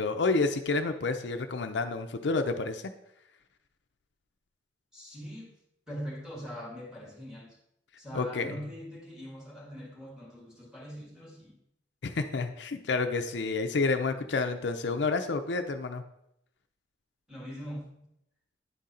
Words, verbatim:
Oye, si quieres me puedes seguir recomendando en un futuro, ¿te parece? Sí, perfecto, o sea, me parece genial. O Ok. sea, no creí de que íbamos a, a tener como tantos gustos parecidos, pero sí. Claro que sí, ahí seguiremos escuchando entonces. Un abrazo, cuídate, hermano. Lo mismo.